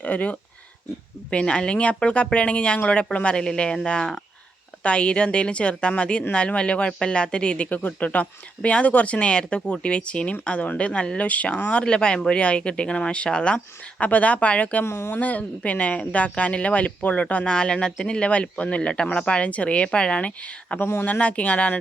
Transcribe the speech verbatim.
ഒരു പിന്നെ അല്ലെങ്കിൽ അപ്പോഴേക്ക് അപ്പോഴാണെങ്കിൽ ഞങ്ങളോട് എപ്പോഴും പറയലില്ലേ എന്താ തൈര് എന്തെങ്കിലും ചേർത്താൽ മതി, എന്നാലും വലിയ കുഴപ്പമില്ലാത്ത രീതിക്ക് കിട്ടും കേട്ടോ. അപ്പോൾ ഞാൻ അത് കുറച്ച് നേരത്തെ കൂട്ടി വെച്ചേനും, അതുകൊണ്ട് നല്ല ഉഷാറില്ല പഴംപൊരി ആയി കിട്ടിക്കണം മാഷാ അല്ലാ. അപ്പോൾ അതാ പഴമൊക്കെ മൂന്ന് പിന്നെ ഇതാക്കാനില്ല വലിപ്പമുള്ളൂ കേട്ടോ, നാലെണ്ണത്തിനില്ല വലിപ്പമൊന്നും ഇല്ല കേട്ടോ. നമ്മളെ പഴം ചെറിയ പഴമാണ്, അപ്പോൾ മൂന്നെണ്ണം ആക്കിങ്ങാണ്ടാണ്